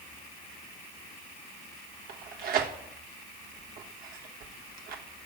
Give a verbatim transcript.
(no speech)